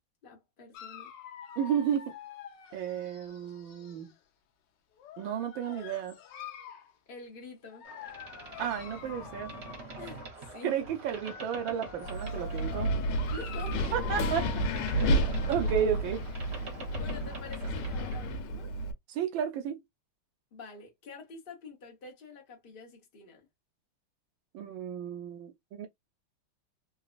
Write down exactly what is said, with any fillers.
La persona. eh, no, no tengo ni idea. El grito. Ay, no puede ser. Sí. Creí que Calvito era la persona que lo pintó. Ok, ok. Bueno, ¿te parece si tengo la última? Sí, claro que sí. Vale, ¿qué artista pintó el techo de la Capilla Sixtina? Mm,